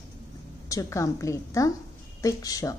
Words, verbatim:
to complete the picture.